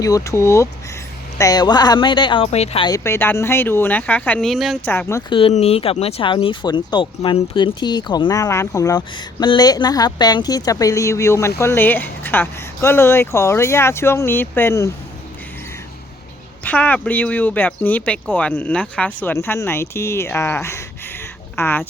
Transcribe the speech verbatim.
YouTube แต่ว่าไม่ได้เอาไปไถไปดันให้ดูนะคะคันนี้เนื่องจากเมื่อคืนนี้กับเมื่อเช้านี้ฝนตกมันพื้นที่ของหน้าร้านของเรามันเละนะคะแปลงที่จะไปรีวิวมันก็เละค่ะก็เลยขออนุญาตช่วงนี้เป็นภาพรีวิวแบบนี้ไปก่อนนะคะส่วนท่านไหนที่อ่าอ่า